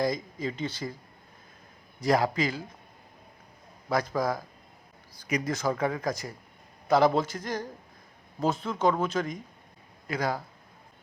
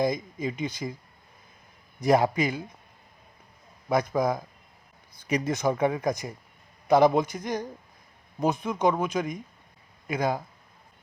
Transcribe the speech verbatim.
ইউটিউসির যে আপিল ভাজপা কেন্দ্রীয় সরকারের কাছে, তারা বলছে যে মজদুর কর্মচারী এরা